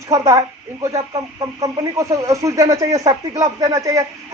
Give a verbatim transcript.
खरीदा है, इनको जब कंपनी को स्विच देना चाहिए, सेफ्टी ग्लव्स देना चाहिए।